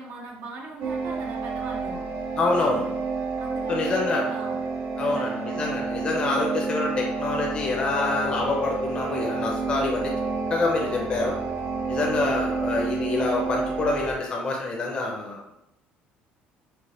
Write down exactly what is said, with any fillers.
అవునవును. సో, నిజంగా అవునండి. నిజంగా. నిజంగా ఆరోగ్య సేవలో టెక్నాలజీ ఎలా లాభపడుతున్నాము, ఎలా నష్టాలు ఇవన్నీ చక్కగా మీరు చెప్పారు. నిజంగా ఆహ్, ఇది ఇలా పంచుకోవడం ఇలాంటి సంభాషణ నిజంగా